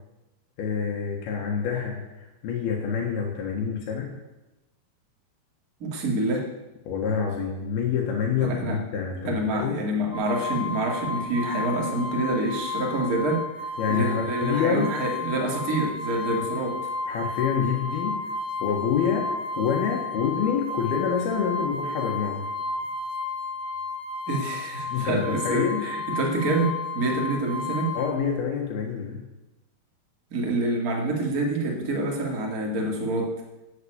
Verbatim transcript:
آه كان عندها مية وتمانية وتمانين سنة. اقسم بالله والله العظيم مية وتمانية انا وتمانين انا سنة. انا مع يعني ما ما اعرفش ما اعرفش ان في حيوان اصلا ممكن يقدر يعيش رقم زي ده يعني غير غير حيوان حرفيا حي... غير اساطير زي الديناصورات. حرفيا جدي وابويا وانا وابني كلنا مثلا ممكن نكون حضرناها. انت لا بس متخيل؟ انت قلت كام؟ مية وتمانية وتمانين سنه. اه مية وتمانية وتمانين. ال- ال- المعلومات اللي زي دي كانت بتبقى مثلا على الديناصورات